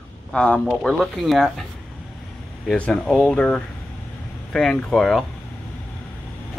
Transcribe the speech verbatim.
Um, what we're looking at is an older fan coil.